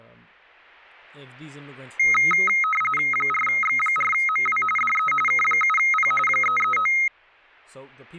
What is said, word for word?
um, if these immigrants were legal, they would not be sent. They would be coming over by their own will. So the people